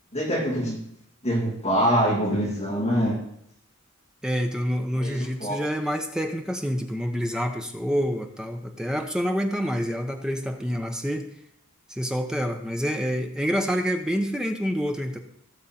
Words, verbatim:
Nem tem aquilo de derrubar, imobilizando, né? É, então no, no Esse jiu-jitsu já é foco. mais técnica assim, tipo, mobilizar a pessoa, tal, até a pessoa não aguentar mais, e ela dá três tapinhas lá, você, você solta ela. Mas é, é, é engraçado que é bem diferente um do outro, então.